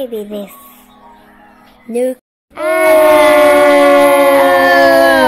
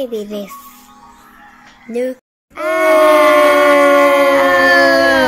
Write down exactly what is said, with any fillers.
Baby this. Nước.